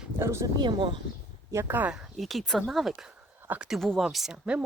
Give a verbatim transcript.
розуміємо, яка, який це навик активувався, ми